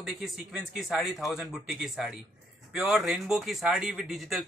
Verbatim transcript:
देखिए सीक्वेंस की साड़ी, थाउजेंड बुट्टी की साड़ी, प्योर रेनबो की साड़ी विद डिजिटल